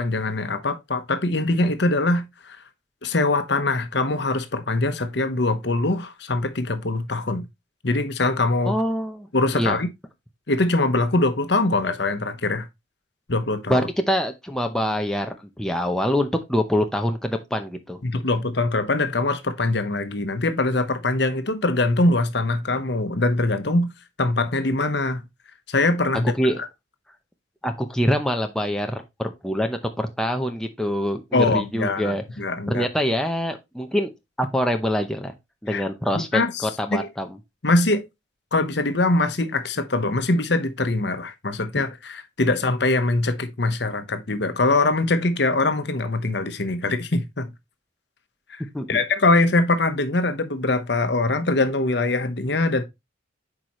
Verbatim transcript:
Panjangannya apa-apa, tapi intinya itu adalah sewa tanah. Kamu harus perpanjang setiap dua puluh sampai tiga puluh tahun. Jadi misalnya kamu Oh, urus iya. sekali, itu cuma berlaku dua puluh tahun kalau nggak salah yang terakhir ya. dua puluh tahun. Berarti kita cuma bayar di awal untuk dua puluh tahun ke depan gitu. Untuk dua puluh tahun ke depan dan kamu harus perpanjang lagi. Nanti pada saat perpanjang itu tergantung luas tanah kamu dan tergantung tempatnya di mana. Saya pernah Aku ki dengar. aku kira malah bayar per bulan atau per tahun gitu. Oh, Ngeri enggak, juga. enggak, enggak. Ternyata ya mungkin affordable aja lah dengan prospek kota Masih, Batam. masih kalau bisa dibilang masih acceptable, masih bisa diterima lah. Maksudnya tidak sampai yang mencekik masyarakat juga. Kalau orang mencekik ya orang mungkin nggak mau tinggal di sini kali. Ya, itu kalau yang saya pernah dengar ada beberapa orang tergantung wilayahnya dan